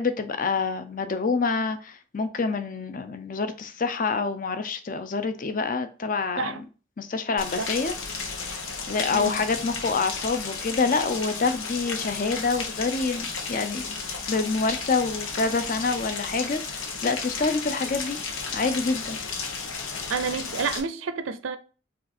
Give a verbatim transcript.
بتبقى مدعومة ممكن من من وزارة الصحة أو معرفش تبقى وزارة ايه بقى تبع مستشفى العباسية، لا أو حاجات مخ وأعصاب وكده، لأ وتاخدي شهادة وتقدري يعني بالممارسة وكذا سنة ولا حاجة، لأ تشتغلي في الحاجات دي عادي جدا. انا نفسي لا مش حته اشتغل